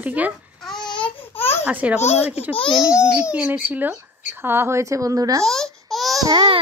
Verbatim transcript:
থেকে। আর সেরকমভাবে কিছু কিনে নি, জিলিপি এনেছিল, খাওয়া হয়েছে বন্ধুরা। হ্যাঁ।